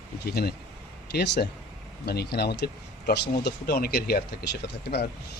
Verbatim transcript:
এখানে, ঠিক আছে? মানে এখানে আমাদের ডরসাম অফ দ্য ফুটে অনেকের হেয়ার থাকে, সেটা থাকে না। আর